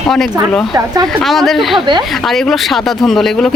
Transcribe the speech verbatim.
অনেকগুলো আমাদের। আর এগুলো সাদা ধুন্দল, এগুলো